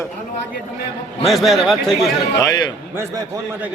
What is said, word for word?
મહેશભાઈ વાત થઈ ગઈ છે મહેશભાઈ ફોન માટે